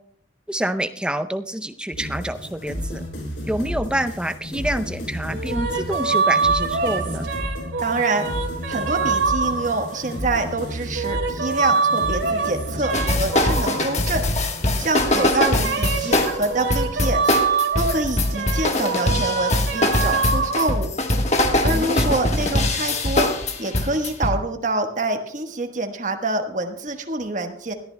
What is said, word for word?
不想每条都自己去查找错别字，有没有办法批量检查并自动修改这些错误呢？当然，很多笔记应用现在都支持批量错别字检测和智能纠正，像九八五笔记和 W P S 都可以一键扫描全文并找出错误。而如果内容太多，也可以导入到带拼写检查的文字处理软件，